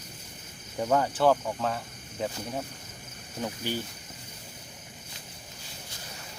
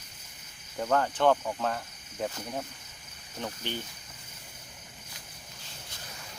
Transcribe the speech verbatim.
แต่ว่าชอบออกมาแบบนี้ครับสนุกดี